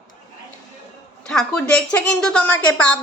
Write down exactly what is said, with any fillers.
ঠাকুর দেখছে কিন্তু তোমাকে, পাপ